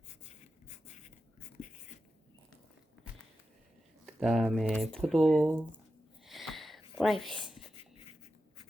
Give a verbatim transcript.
그 다음에 포도. 그레이프스.